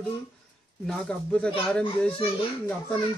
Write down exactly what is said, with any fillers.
నాకు అద్భుత కార్యం చేసిండు. అప్పటి నుంచి